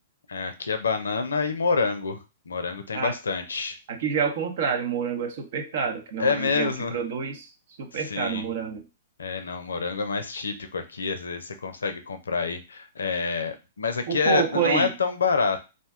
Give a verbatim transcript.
É, aqui é banana e morango. Morango tem Ah, bastante. aqui já é o contrário, o morango é super caro, que não É é a região que mesmo? produz, super caro o Sim. morango. É, não, morango é mais típico aqui, às vezes você consegue comprar aí. É, mas O aqui é, coco não é aí, tão barato.